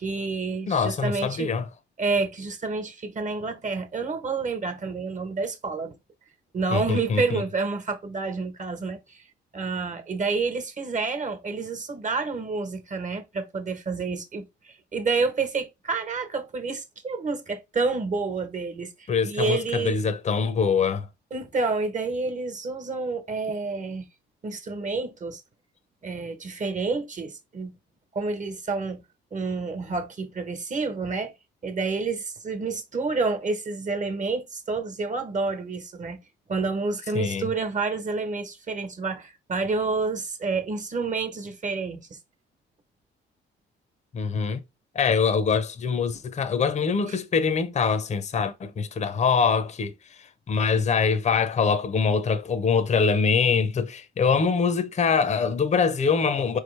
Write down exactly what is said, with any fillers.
que Nossa, não justamente sabia. é que justamente fica na Inglaterra. Eu não vou lembrar também o nome da escola. Não me pergunte, é uma faculdade no caso, né? Ah, e daí eles fizeram, eles estudaram música, né, para poder fazer isso. E, e daí eu pensei, caraca, por isso que a música é tão boa deles. Por isso que E a música deles eles, é tão boa. então, e daí eles usam é, instrumentos é, diferentes, como eles são um rock progressivo, né? E daí eles misturam esses elementos todos, e eu adoro isso, né? Quando a música Sim. mistura vários elementos diferentes, va- vários é, instrumentos diferentes. Uhum. É, eu, eu gosto de música. Eu gosto muito de música experimental, assim, sabe? Que mistura rock, mas aí vai, coloca alguma outra, algum outro elemento. Eu amo música ah, do Brasil, uma,